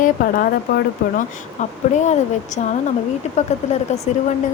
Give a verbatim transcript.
படாத பாடுபடும். அப்படியே அதை வச்சாலும் நம்ம வீட்டு பக்கத்தில் இருக்க சிறுவண்டுகள்